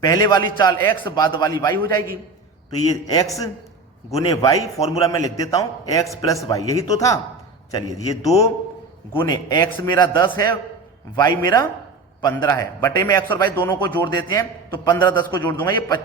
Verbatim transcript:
पहले वाली चाल x बाद वाली y हो जाएगी, तो ये x गुने y फॉर्मूला में लिख देता हूं x प्लस वाई, यही तो था। चलिए ये दो गुने x मेरा दस है, y मेरा पंद्रह है, बटे में x और y दोनों को जोड़ देते हैं, तो पंद्रह दस को जोड़ दूंगा ये